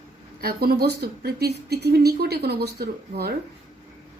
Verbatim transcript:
কোনো বস্তু পৃথিবীর নিকটে কোনো বস্তুর ভর